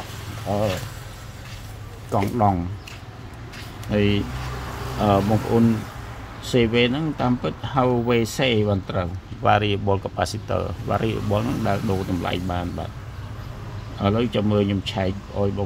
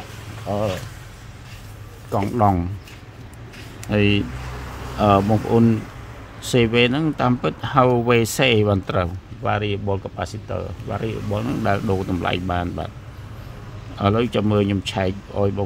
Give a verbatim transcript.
ở cộng đồng thì ở một ôn xê vê nó tam pít hầu vê xê bằng trầu variable capacitor variable nó đã đủ tầm lại bàn bạn ở lấy cho mười nhầm chạy ôi